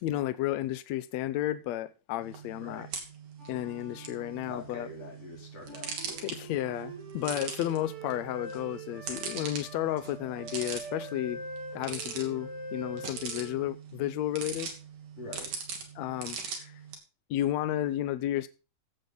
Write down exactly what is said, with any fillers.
you know, like real industry standard, but obviously I'm right. not in any industry right now. Okay, but you just start out. Yeah, but for the most part, how it goes is you, when you start off with an idea, especially having to do, you know, with something visual, visual related, right? Um, you want to, you know, do your